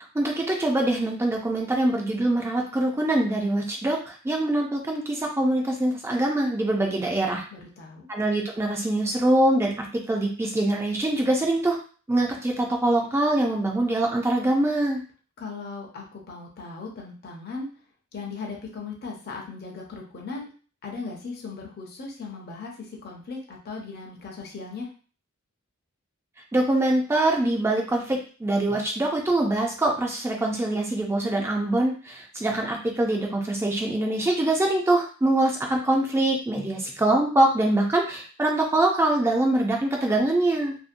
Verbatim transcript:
Untuk itu coba deh nonton dokumenter yang berjudul Merawat Kerukunan dari Watchdog yang menampilkan kisah komunitas lintas agama di berbagai daerah. Baru tahu. Kanal YouTube Narasi Newsroom dan artikel di Peace Generation juga sering tuh mengangkat cerita tokoh lokal yang membangun dialog antar agama. Kalau aku mau tahu tantangan yang dihadapi komunitas saat menjaga kerukunan, ada nggak sih sumber khusus yang membahas sisi konflik atau dinamika sosialnya? Dokumenter di balik konflik dari Watchdog itu ngebahas kok proses rekonsiliasi di Poso dan Ambon. Sedangkan artikel di The Conversation Indonesia juga sering tuh mengulas akar konflik, mediasi kelompok, dan bahkan peran tokoh lokal dalam meredakan ketegangannya.